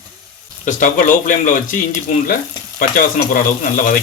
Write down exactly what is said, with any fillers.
இப்போ ஸ்டவ்வை லோ ஃப்ளேமில் வச்சு இஞ்சி பூண்டில் பச்சை வாசனை போகிற அளவுக்கு நல்லா வதக்கி